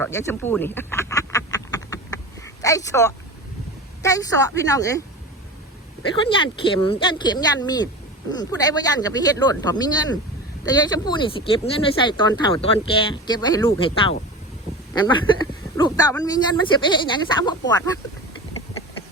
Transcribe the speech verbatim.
ยายชมพูนี่ ใจเสาะใจเสาะพี่น้องเอ้ยเป็นคนยันเข็มยันเข็มยันมีดผู้ใดว่ายันกับไปเฮ็ดโลดถอมมีเงินแต่ยายชมพูนี่สิเก็บเงินไว้ใส่ตอนเฒ่าตอนแก่เก็บไว้ให้ลูกให้เต้าเห็นไหมลูกเต้ามันมีเงินมันเสียไปให้อย่างสาวหัวปอด